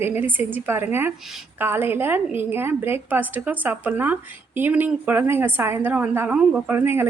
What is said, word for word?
இதேமாரி செஞ்சு பாருங்கள். காலையில் நீங்கள் பிரேக்ஃபாஸ்ட்டுக்கும் சாப்பிட்லாம். ஈவினிங் குழந்தைங்க சாயந்தரம் வந்தாலும் உங்கள் குழந்தைங்களுக்கு